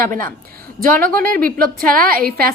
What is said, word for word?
যাবে না। জনগণের বিপ্লব ছাড়া এই